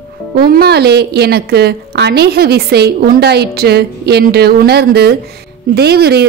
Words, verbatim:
உம்மாலே எனக்கு அநேக விசை உண்டாயிற்று என்று உணர்ந்து தேவரீர்